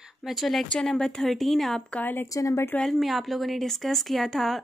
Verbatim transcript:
बच्चों lecture number thirteen है आपका। लेक्चर नंबर ट्वेल्व में आप लोगों ने डिस्कस किया था